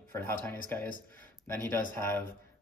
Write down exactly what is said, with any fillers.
for how tiny this guy is. Then he does have